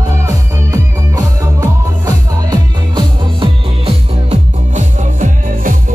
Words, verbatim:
(no speech)